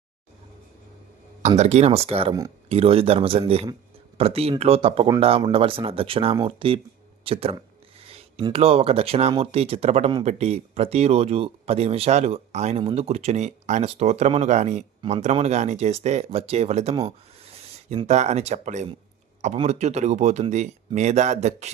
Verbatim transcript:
అందరికీ నమస్కారము. ఈరోజు ధర్మ సందేహం. ప్రతి ఇంట్లో తప్పకుండా ఉండవలసిన దక్షిణామూర్తి చిత్రం. ఇంట్లో ఒక దక్షిణామూర్తి చిత్రపటం పెట్టి ప్రతిరోజు పది నిమిషాలు ఆయన ముందు కూర్చుని ఆయన స్తోత్రమును కానీ మంత్రమును కానీ చేస్తే వచ్చే ఫలితము ఇంత అని చెప్పలేము. అపమృత్యు తొలగిపోతుంది. మేధా దక్షి